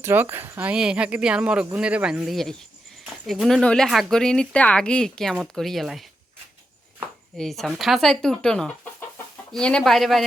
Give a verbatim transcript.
ট্রক আমি হাঁকে দিয়ে আর মরক গুনেরে বান্ধি যাই এগুলো নইলে হাক করি নিতে আগেই কেমত করি এলাই এই সাম খাঁচায় তো উঠো না ইয়েনে বাইরে বাইরে